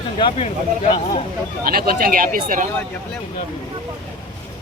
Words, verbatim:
అన్న కొంచెం గ్యాప్ ఇస్తారా?